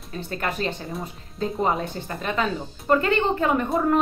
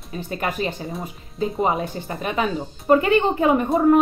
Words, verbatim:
En este caso ya sabemos de cuáles se está tratando. ¿Por qué digo que a lo mejor no